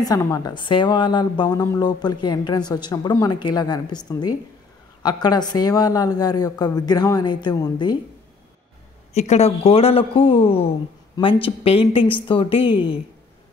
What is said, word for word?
అన్నమాట. సేవాలాల్ భవనం లోపలికి ఎంట్రన్స్ వచ్చినప్పుడు మనకి ఇలా కనిపిస్తుంది. అక్కడ సేవాలాల్ గారి యొక్క విగ్రహం అయితే ఉంది. ఇక్కడ గోడలకు మంచి పెయింటింగ్స్ తోటి